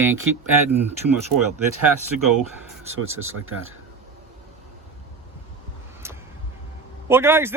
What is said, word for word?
and keep adding too much oil. It has to go so it's just like that. Well, guys,